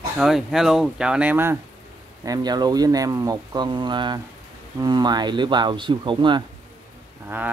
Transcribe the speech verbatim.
Thôi hello chào anh em á, em giao lưu với anh em một con uh, mài lưỡi bào siêu khủng ha. À.